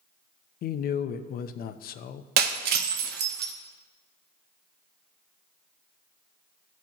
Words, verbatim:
He knew it was not so.